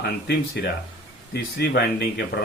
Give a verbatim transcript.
अंतिम सिरा तीसरी बाइंडिंग के